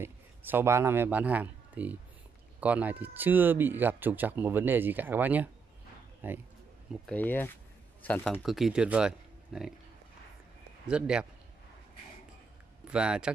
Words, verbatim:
Sau ba năm em bán hàng thì con này thì chưa bị gặp trục trặc một vấn đề gì cả các bác nhé. Đấy, một cái sản phẩm cực kỳ tuyệt vời. Đấy, rất đẹp. Và chắc